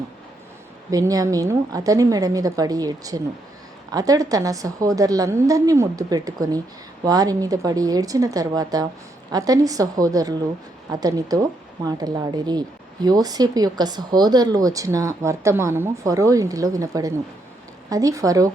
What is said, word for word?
బెన్యామీను అతని మెడ మీద పడి ఏడ్చెను. అతడు తన సహోదరులందరినీ ముద్దు పెట్టుకొని వారి మీద పడి ఏడ్చిన తర్వాత అతని సహోదరులు అతనితో మాటలాడిరి. యోసేపు యొక్క సహోదరులు వచ్చిన వర్తమానము ఫరో ఇంటిలో వినపడెను. అది ఫరో